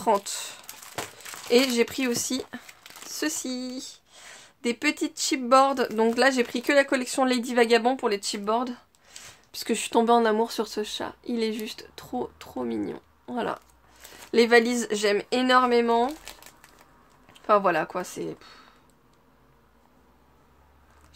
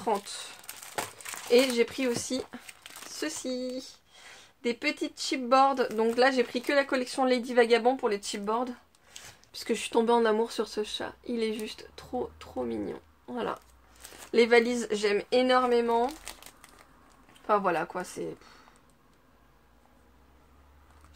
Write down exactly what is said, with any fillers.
trente. Et j'ai pris aussi ceci. Des petites chipboards. Donc là, j'ai pris que la collection Lady Vagabond pour les chipboards. Puisque je suis tombée en amour sur ce chat. Il est juste trop, trop mignon. Voilà. Les valises, j'aime énormément. Enfin voilà quoi, c'est...